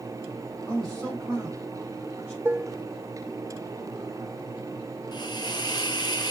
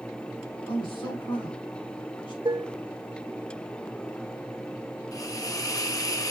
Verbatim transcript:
I was so proud.